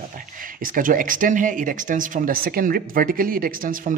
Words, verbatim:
जाता है। इसका जो एक्सटेंड है, it extends from the second rib vertically, it extends from